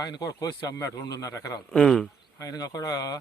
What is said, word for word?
ఆయన కూడా కోసి అమ్మాడు రెండున్నర ఎకరాలు. ఆయన కూడా